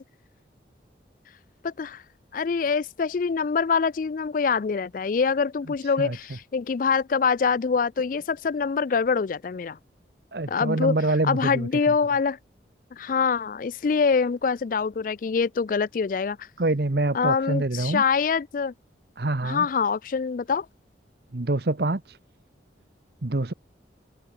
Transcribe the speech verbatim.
पता, अरे specially number वाला चीज ना हमको याद नहीं रहता है, ये अगर तुम पूछ लोगे अच्छा अच्छा। कि भारत कब आजाद हुआ, तो ये सब सब नंबर गड़बड़ हो जाता है मेरा। अच्छा, वो अब नंबर वाले अब पूछ रहे हो, ठीक है। हड्डियों वाला, हाँ इसलिए हमको ऐसे डाउट हो रहा है कि ये तो गलत ही हो जाएगा। कोई नहीं, मैं आपको ऑप्शन अम दे देता हूँ। शायद। हाँ हाँ। हाँ हाँ, ऑप्शन बताओ। दो सौ पाँच, दो सौ